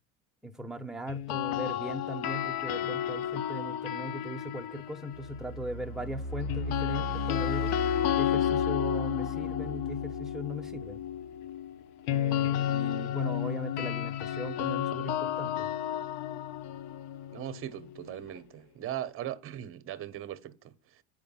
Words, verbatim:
informarme harto, ver bien también, porque de pronto hay gente en internet que te dice cualquier cosa, entonces trato de ver varias fuentes diferentes para ver qué ejercicios me sirven y qué ejercicios no me sirven. Eh, y bueno, obviamente la alimentación también es súper importante. No, sí, to- totalmente. Ya, ahora ya te entiendo perfecto.